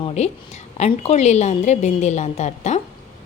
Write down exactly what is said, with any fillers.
ನೋಡಿ, ಅಂಟ್ಕೊಳ್ಳಿಲ್ಲ ಅಂದರೆ ಬೆಂದಿಲ್ಲ ಅಂತ ಅರ್ಥ.